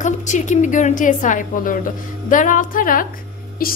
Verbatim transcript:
kalıp çirkin bir görüntüye sahip olurdu. Daraltarak